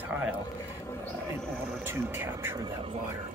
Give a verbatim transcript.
tile uh, in order to capture that water.